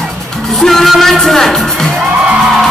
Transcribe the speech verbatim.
You feeling alright tonight?